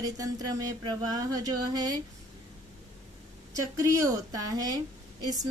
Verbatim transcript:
तंत्र में प्रवाह जो है चक्रीय होता है। इसमें